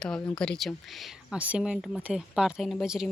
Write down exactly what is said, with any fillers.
તો હવે હું ઘરે જાઉં. આ સિમેન્ટ માથે પાર થઈને બજરી